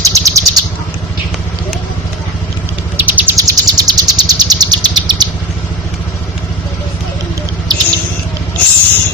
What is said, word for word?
(no speech)